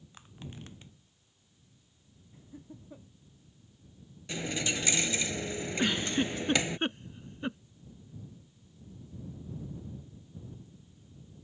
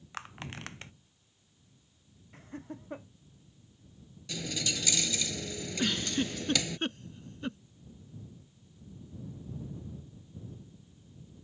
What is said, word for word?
(no speech)